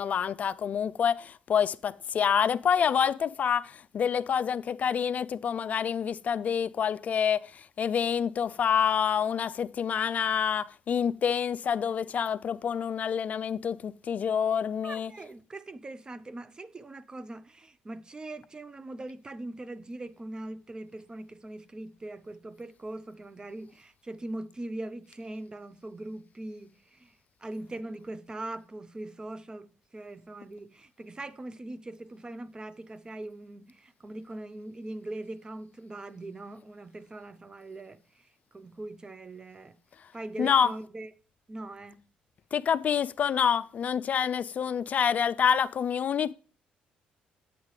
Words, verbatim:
novanta, comunque puoi spaziare. Poi a volte fa delle cose anche carine, tipo magari in vista di qualche evento fa una settimana intensa dove propone un allenamento tutti i giorni. Eh, questo è interessante, ma senti una cosa, ma c'è c'è una modalità di interagire con altre persone che sono iscritte a questo percorso, che magari certi motivi a vicenda, non so, gruppi all'interno di questa app o sui social, cioè, insomma, di, perché sai come si dice, se tu fai una pratica, se hai un, come dicono in- gli inglesi, account buddy, no? Una persona, insomma, il- con cui c'è il, fai delle No, cose, no, eh? ti capisco, no, non c'è nessun, cioè in realtà la community